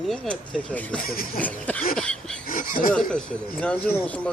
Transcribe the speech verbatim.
Niye hep tekrar gösteriyorsun bana? Her sefer söyle. İnancın olsun bak.